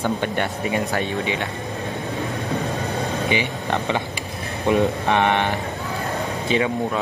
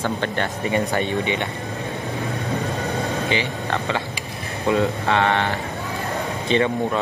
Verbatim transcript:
asam pedas dengan sayur dia lah. Okey, tak apalah. Full uh, kira murah.